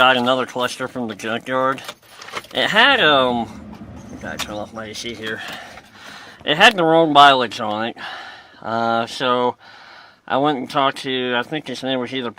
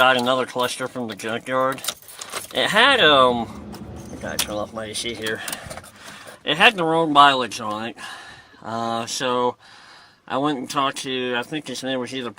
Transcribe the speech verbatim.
Got another cluster from the junkyard. It had, um, I gotta turn off my A C here. It had the wrong mileage on it. Uh, so I went and talked to, I think his name was either